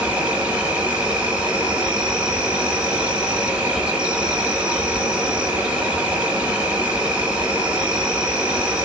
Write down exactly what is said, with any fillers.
(no speech)